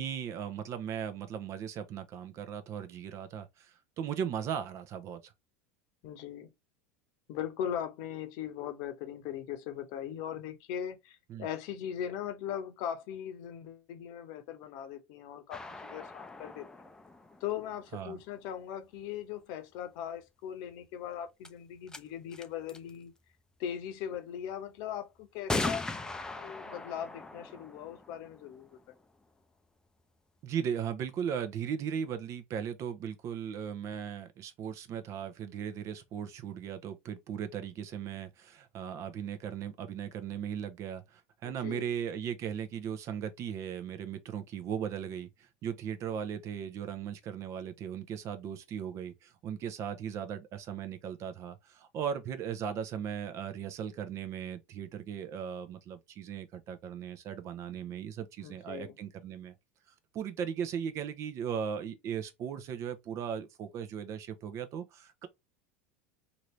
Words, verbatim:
कि अ, मतलब मैं मतलब मज़े से अपना काम कर रहा था और जी रहा था, तो मुझे मज़ा आ रहा था बहुत। जी। बिल्कुल, आपने ये चीज़ बहुत बेहतरीन तरीके से बताई और देखिए, हुँ। ऐसी चीज़ें ना मतलब काफ़ी ज़िंदगी में बेहतर बना देती हैं और काफ़ी चीज़ें आसान कर देती हैं। तो मैं आपसे हाँ। पूछना चाहूँगा कि ये जो फ़ैसला था, इसको लेने के बाद आपकी ज़िंदगी धीरे-धीरे बदली, तेज़ी से बदली या मतलब आपको कैसा इसमें बदलाव दिखना शुरू हुआ? उस बारे में ज़रूर बताएँ। जी, दे हाँ, बिल्कुल अ, धीरे-धीरे ही बदली। पहले तो बिल्कुल अ, मैं स्पोर्ट्स में था, फिर धीरे-धीरे स्पोर्ट्स छूट गया, तो फिर पूरे तरीके से मैं अ, अभिनय करने अभिनय करने में ही लग गया, है ना? जी, मेरे ये कह लें कि जो संगति है मेरे मित्रों की, वो बदल गई। जो थिएटर वाले थे, जो रंगमंच करने वाले थे, उनके साथ दोस्ती हो गई। उनके साथ ही ज़्यादा अ, समय निकलता था और फिर अ, ज़्यादा समय अ, रिहर्सल करने में, थिएटर के अ, मतलब चीज़ें इकट्ठा करने, सेट बनाने में, ये सब चीज़ें अ, जी, एक्टिंग करने में। पूरी तरीके से ये कह लें कि अ, ये स्पोर्ट्स से जो है पूरा फ़ोकस जो है इधर शिफ्ट हो गया तो क